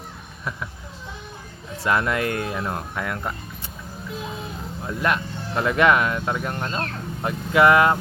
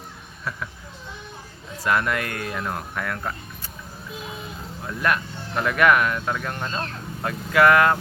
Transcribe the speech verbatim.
At sana ay ano, kayang ka wala talaga, talagang ano, pagka